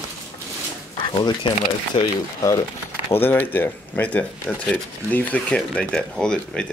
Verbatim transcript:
Hold the camera. I'll tell you how to hold it right there, right there. That's it. Leave the camera like that. Hold it right there.